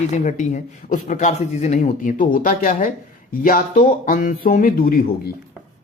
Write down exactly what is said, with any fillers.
चीजें घटी हैं, उस प्रकार से चीजें नहीं होती हैं। तो होता क्या है, या तो अंशों में दूरी होगी,